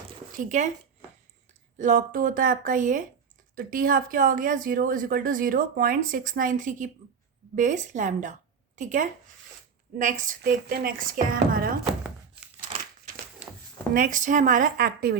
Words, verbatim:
ठीक है, log to होता है आपका ये, तो टी हाफ क्या हो गया, zero is equal to zero point six nine three की बेस लैम्डा। ठीक है, नेक्स्ट देखते हैं, नेक्स्ट क्या है हमारा, नेक्स्ट है हमारा एक्टिविटी।